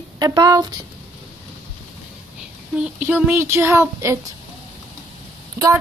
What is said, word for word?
about me. You need to help it. God